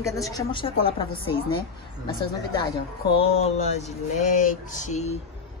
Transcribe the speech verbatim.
Acho que já mostrei a cola pra vocês, né? Mas são as novidades, ó. Cola, gilete,